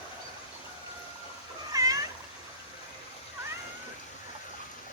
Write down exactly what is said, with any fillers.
(no speech)